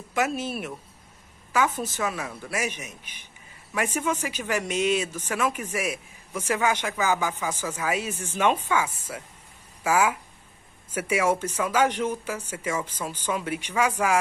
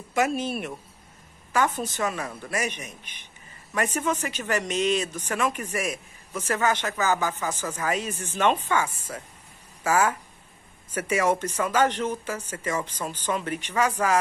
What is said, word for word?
paninho. Tá funcionando, né, gente? Mas se você tiver medo, se não quiser, você vai achar que vai abafar suas raízes, não faça, tá? Você tem a opção da juta, você tem a opção do sombrite vazado.